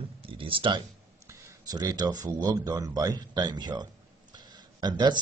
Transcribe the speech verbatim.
it is time. So rate of work done by time here, and that's